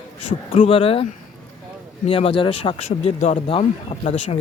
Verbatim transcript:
শুক্রবারে মিয়া বাজারের শাকসবজির দরদাম আপনাদের সঙ্গে